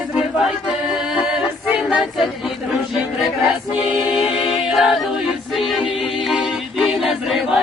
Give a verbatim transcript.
Зривайте, сімнадцять літ, дружі прекрасні, радують світ, і не зривайте.